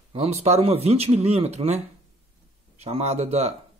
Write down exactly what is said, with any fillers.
Vamos para uma vinte milímetros, né? Chamada da